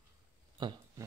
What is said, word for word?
嗯嗯。